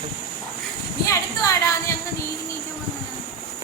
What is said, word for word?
നീ അടുത്ത് വാടാ, നീ അങ്ങ് നീ